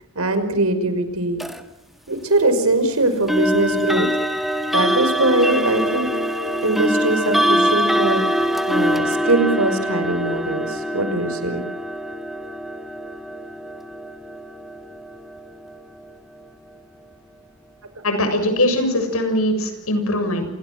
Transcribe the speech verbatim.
and creativity, which are essential for business growth. That is why I think industries are pushing for uh, skill first hiring models. What do you say? But the education system needs improvement.